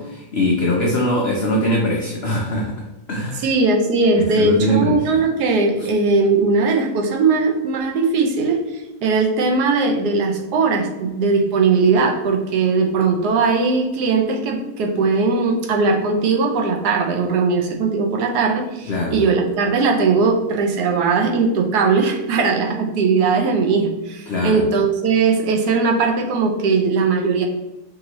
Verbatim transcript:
Y creo que eso no, eso no tiene precio. Sí, así es. Eso De no hecho, tiene precio. uno lo que, eh, una de las cosas más, más difíciles era el tema de, de las horas de disponibilidad, porque de pronto hay clientes que, que pueden hablar contigo por la tarde o reunirse contigo por la tarde, y yo Claro, las tardes las tengo reservadas, intocables para las actividades de mi hija. claro. Entonces, esa era una parte como que la mayoría